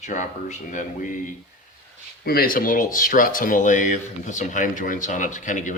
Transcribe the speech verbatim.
choppers, and then we we made some little struts on the lathe and put some heim joints on it to kind of give it